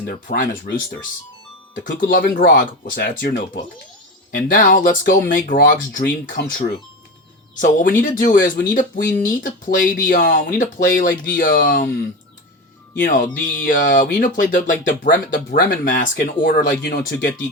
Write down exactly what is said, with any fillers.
in their prime as roosters. The cuckoo-loving Grog was added to your notebook. And now, let's go make Grog's dream come true. So what we need to do is, we need to, we need to play the, um, we need to play, like, the, um... You know, the, uh, we need to play the, like, the Bremen, the Bremen mask in order, like, you know, to get the